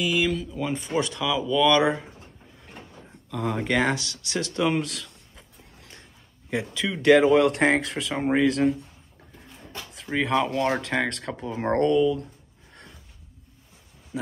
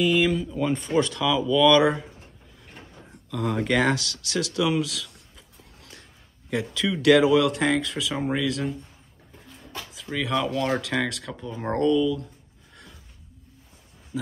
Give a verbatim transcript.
steam, one forced hot water, uh, gas systems. You got two dead oil tanks for some reason. Three hot water tanks, a couple of them are old.